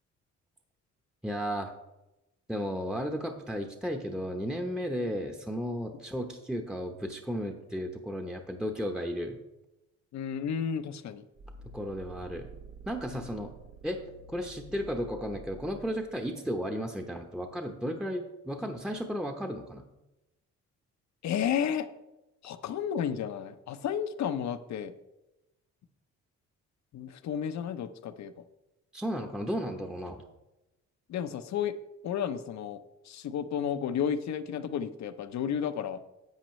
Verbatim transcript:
いやー、でもワールドカップた行きたいけど、にねんめでその長期休暇をぶち込むっていうところにやっぱり度胸がいるうん、うん、確かに。ところではある。なんかさ、その、え、これ知ってるかどうかわかんないけど、このプロジェクトはいつで終わりますみたいなのってわかる、どれくらいわかるの、最初からわかるのかな？ええー、わかんないんじゃない？アサイン期間もだって、不透明じゃない？どっちかといえば。そうなのかな、どうなんだろうな。でもさ、そういう、俺らのその、仕事のこう領域的なところでいくと、やっぱ上流だから、